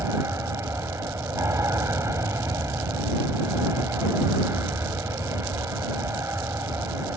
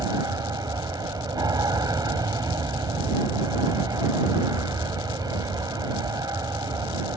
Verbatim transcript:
(no speech)